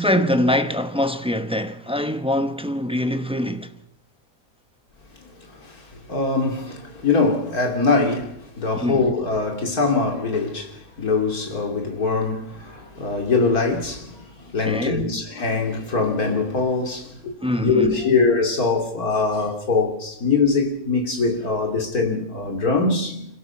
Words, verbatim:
Describe the night atmosphere there. I want to really feel it. Um, you know, at night, the whole uh, Kisama village glows uh, with warm uh, yellow lights. Okay. Lanterns hang from bamboo poles. You will Hmm. hear soft uh, folk music mixed with uh, distant uh, drums.